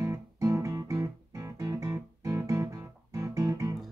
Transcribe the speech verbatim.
(no speech)